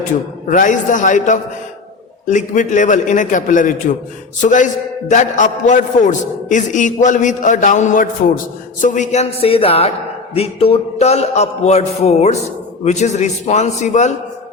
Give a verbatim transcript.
tube. Rise the height of liquid level in a capillary tube. So guys, that upward force is equal with a downward force. So we can say that the total upward force which is responsible